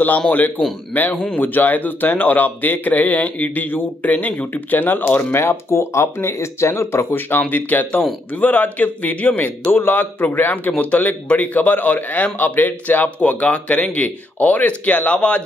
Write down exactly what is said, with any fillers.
अस्सलामुअलैकुम, मैं हूं मुजाहिद हुसैन और आप देख रहे हैं ईडीयू ट्रेनिंग यूट्यूब चैनल और मैं आपको अपने इस चैनल पर खुश आमदीद कहता हूं। व्यूअर, आज के वीडियो में दो लाख प्रोग्राम के मुतालिक बड़ी खबर और अहम अपडेट से आपको आगाह करेंगे और इसके अलावा